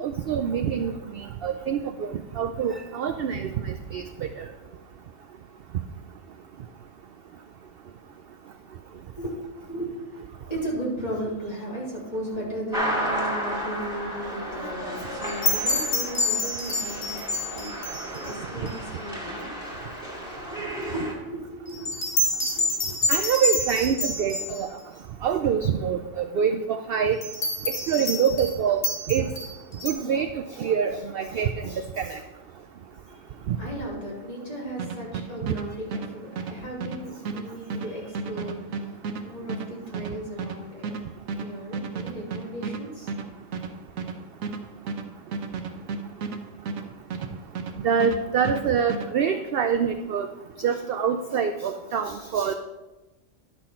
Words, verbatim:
Also making me uh, think about how to organize my space better. It's a good problem to have, I suppose, better than what to do with uh, so without doing homework at night and uh, screens in the morning. I have been trying to get uh, outdoors more, uh, going for hikes, exploring local parks. It's good way to clear my head and disconnect. I love that. Nature has such a grounding effect. I have been meaning to explore more of the trails around here. Any recommendations? There, there is a great trail network just outside of town called